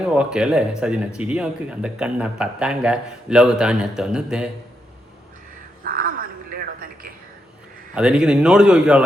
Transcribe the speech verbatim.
Okay അല്ലേ സജിന? ചിരി നോക്ക്, அந்த கண்ணை பார்த்தாங்க ലവ് തന്നെ തോന്നുന്നേ. അതെനിക്ക് നിന്നോട് ചോദിക്കാനുള്ള